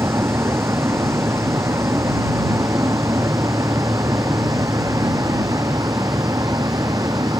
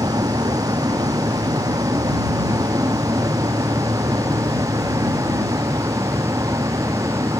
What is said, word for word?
(no speech)